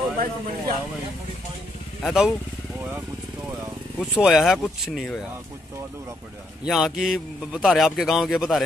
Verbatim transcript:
है ताऊ कुछ होया है कुछ नहीं होया यहाँ की बता रहे आपके गांव के बता रहे